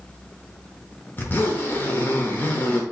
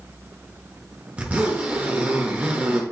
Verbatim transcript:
(no speech)